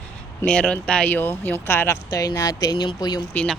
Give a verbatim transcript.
meron tayo yung character natin, yun po yung pinaka